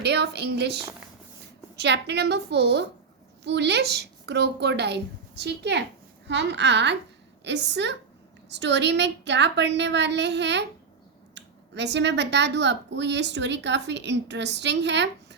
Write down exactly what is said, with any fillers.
Day of English chapter number four foolish crocodile. ठीक है, हम आज इस स्टोरी में क्या पढ़ने वाले हैं। वैसे मैं बता दूं आपको, ये स्टोरी काफ़ी इंटरेस्टिंग है